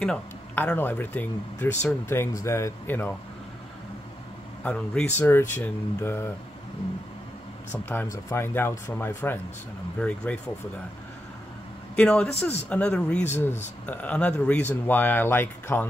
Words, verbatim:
you know, I don't know everything. There's certain things that, you know, I don't research, and uh, sometimes I find out from my friends, and I'm very grateful for that. You know, this is another reason, uh, another reason why I like con